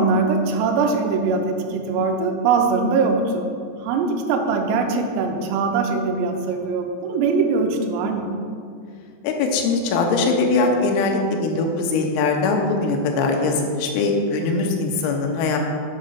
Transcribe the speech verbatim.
zamanlarda çağdaş edebiyat etiketi vardı, bazılarında yoktu. Hangi kitaplar gerçekten çağdaş edebiyat sayılıyor? Bunun belli bir ölçütü var mı? Evet, şimdi çağdaş edebiyat genellikle bin dokuz yüz ellilerden bugüne kadar yazılmış ve günümüz insanının hayatına